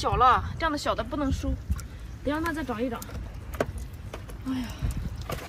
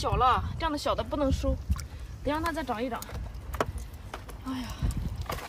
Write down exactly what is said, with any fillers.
小了，这样的小的不能收，得让它再长一长。哎呀，